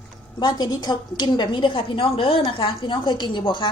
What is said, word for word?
บ้านเจนี่เขากินแบบนี้เด้อค่ะพี่น้องเด้อนะคะพี่น้องเคยกินอยู่บ่คะ